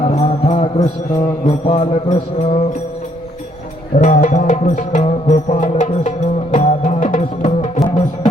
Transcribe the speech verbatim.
Radha Krishna Gopal Krishna Radha Krishna Gopal Krishna Radha Krishna Krishna